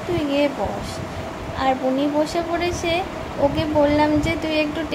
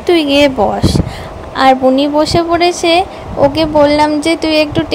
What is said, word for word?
তুই গিয়ে বস। আর উনি বসে পড়েছে। ওকে বললাম যে তুই একটু